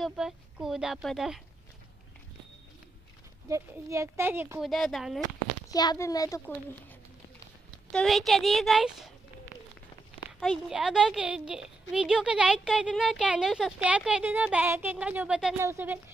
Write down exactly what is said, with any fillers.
ऊपर कूदा पड़ा, लगता है कूदा दाना, यहाँ पे मैं तो कूद। तो वे चलिए गाइस, अगर वीडियो को लाइक कर देना, चैनल सब्सक्राइब कर देना, बेल आइकन का जो बटन है उसे